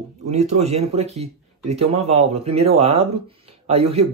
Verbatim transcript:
o nitrogênio por aqui. Ele tem uma válvula. Primeiro eu abro, aí eu regulo.